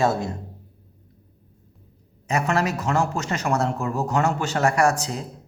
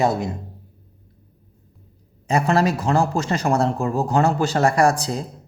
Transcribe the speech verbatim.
Calvin. এখন আমি ঘ নং প্রশ্নের সমাধান করব। ঘ নং প্রশ্নে লেখা আছে